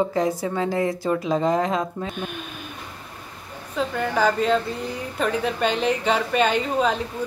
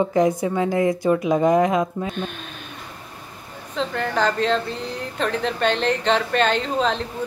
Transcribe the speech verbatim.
तो कैसे मैंने ये चोट लगाया है हाथ में। तो फ्रेंड अभी अभी थोड़ी देर पहले ही घर पे आई हूँ अलीपुर